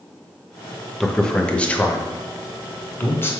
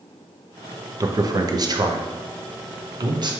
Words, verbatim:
Doctor Frank is trying. Don't